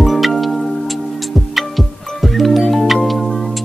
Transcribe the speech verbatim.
(no speech)